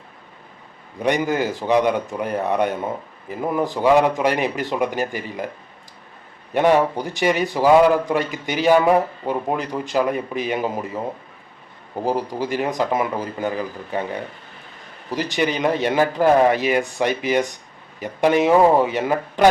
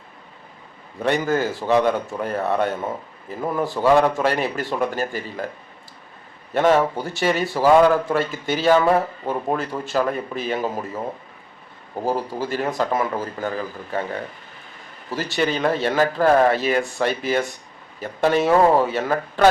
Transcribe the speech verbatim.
விரைந்து சுகாதாரத்துறை ஆராயணும். இன்னொன்று சுகாதாரத்துறைன்னு எப்படி சொல்கிறதுனே தெரியல. ஏன்னா புதுச்சேரி சுகாதாரத்துறைக்கு தெரியாமல் ஒரு போலி தொழிற்சாலை எப்படி இயங்க முடியும்? ஒவ்வொரு தொகுதியிலையும் சட்டமன்ற உறுப்பினர்கள் இருக்காங்க. புதுச்சேரியில் எண்ணற்ற ஐஏஎஸ் ஐபிஎஸ் எத்தனையோ எண்ணற்ற